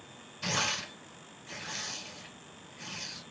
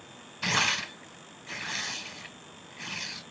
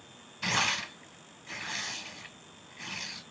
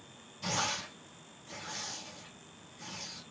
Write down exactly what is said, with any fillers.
(no speech)